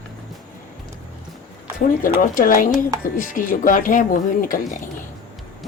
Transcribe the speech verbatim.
थोड़ी देर और चलाएंगे तो इसकी जो गांठ है वो भी निकल जाएंगे।